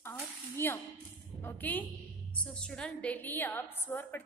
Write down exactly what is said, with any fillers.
or yum. Okay, so student, daily आप स्वर